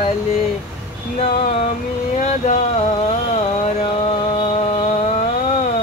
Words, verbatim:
अले नाम अदारा।